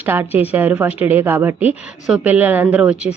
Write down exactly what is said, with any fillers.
Start చేశారు first day కాబట్టి. So పిల్లలందరూ వచ్చేసి